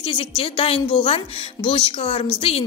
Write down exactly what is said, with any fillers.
Кезекте дайын болған булочкаларымызды